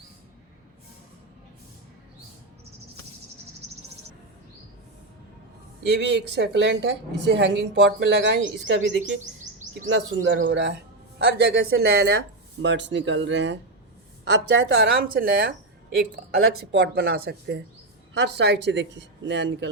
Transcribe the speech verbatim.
ये भी एक सक्लेंट है, इसे हैंगिंग पॉट में लगाएं। इसका भी देखिए कितना सुंदर हो रहा है, हर जगह से नया नया बर्ड्स निकल रहे हैं। आप चाहे तो आराम से नया एक अलग से पॉट बना सकते हैं, हर साइड से देखिए नया निकल